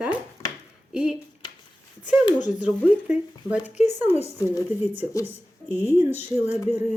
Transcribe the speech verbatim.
Так? І це можуть зробити батьки самостійно. Дивіться, ось інший лабіринт.